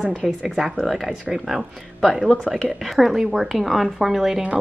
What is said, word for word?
It doesn't taste exactly like ice cream though, but it looks like it. Currently working on formulating a